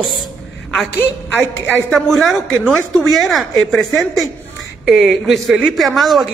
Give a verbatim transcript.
Aquí hay, está muy raro que no estuviera eh, presente eh, Luis Felipe Amado Aguilar.